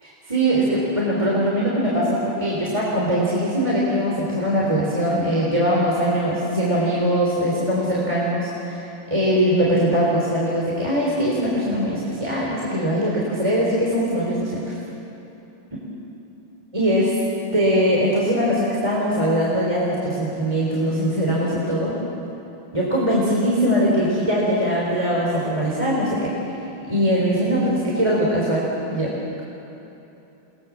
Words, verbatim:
Sí, sí, bueno, pero a mí lo que me pasó fue que yo estaba convencidísima de que íbamos a empezar una relación, eh, llevábamos años siendo amigos, eh, siendo muy cercanos, él me presentaba con sus amigos de que, ay, es que ella es una persona muy especial, es que yo, ay, lo que te gustaría decir que somos novios dos años. Y este, entonces una ocasión que estábamos hablando ya de nuestros sentimientos, nos sinceramos y todo, yo convencidísima de que aquí ya, ya, ya, ya vamos a formalizar, no sé qué. Y él me dice, no, pues es que quiero algo casual. Y yo,